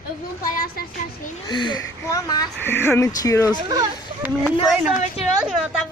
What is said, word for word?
Eu vi um palhaço assassino com a máscara. Mentiroso. Não, não foi, não. Não sou mentiroso, não. Eu tava